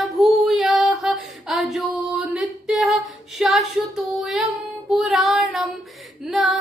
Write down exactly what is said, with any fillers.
भूयः अजो नित्यः शाश्वतोऽयं पुराणं न